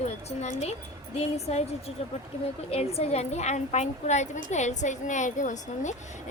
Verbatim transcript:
వచ్చిందండి. దీని సైజ్ వచ్చేటప్పటికి మీకు ఎల్ సైజ్ అండి, అండ్ పైన కూడా అయితే మీకు ఎల్ సైజ్నే అయితే వస్తుంది.